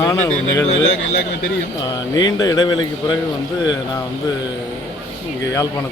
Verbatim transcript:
நிகழ்வு எல்லாருக்குமே தெரியும். நீண்ட இடைவேளைக்கு பிறகு வந்து நான் வந்து இங்கே யாழ்ப்பாணம்